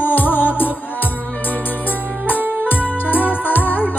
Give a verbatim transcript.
(no speech)